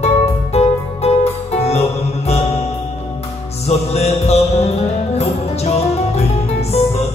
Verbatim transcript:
lộng lẫy giọt lệ ấm không cho tình xa.